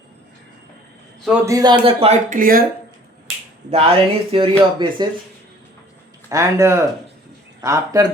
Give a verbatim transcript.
So these are the quite clear the R N A theory of bases, and uh, after